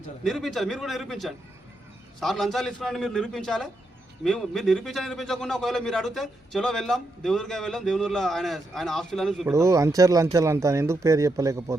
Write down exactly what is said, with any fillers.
నిరూపించాలి, మీరు కూడా నిరూపించండి. సార్ లంచాలు ఇస్తున్నారని మీరు నిరూపించాలి. మేము మీరు నిరూపించాలి, నిరూపించకుండా ఒకవేళ మీరు అడిగితే చలో వెళ్దాం, దేవుడిగా వెళ్దాం, దేవుడిలో ఆయన ఆయన ఆస్తులను ఇప్పుడు అంచర్లు అంచర్లు అంతా ఎందుకు పేరు చెప్పలేకపోతే